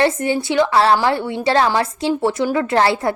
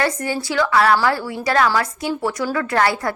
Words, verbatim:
Season ছিল আর আমার উইন্টারে আমার স্কিন প্রচণ্ড ড্রাই থাকে।